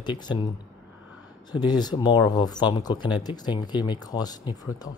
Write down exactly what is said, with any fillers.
and so this is more of a pharmacokinetic thing. Okay, may cause nephrotoxicity.